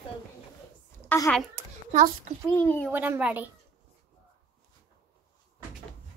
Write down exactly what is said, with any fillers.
Okay, and I'll screen you when I'm ready.